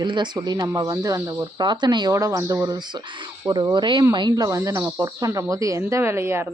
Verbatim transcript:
எழுத சொல்லி நம்ம வந்து அந்த ஒரு பிரார்த்தனையோடு வந்து ஒரு ஒரு ஒரே மைண்டில் வந்து நம்ம ஒர்க் பண்ணுற போது எந்த வேலையாக இருந்தாலும்